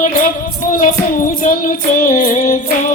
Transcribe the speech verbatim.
రెప్పుల పూజలు చేసా